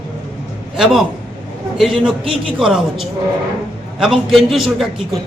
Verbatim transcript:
এবং এই জন্য কী কী করা উচিত এবং কেন্দ্রীয় সরকার কী করছে।